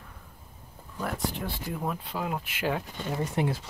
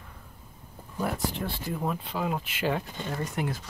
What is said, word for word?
let's just do one final check that everything is